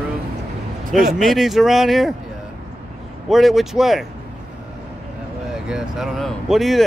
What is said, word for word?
There's meetings around here? Yeah. Where did, which way? Uh, that way, I guess. I don't know. What do you think?